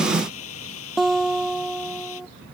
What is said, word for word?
(no speech)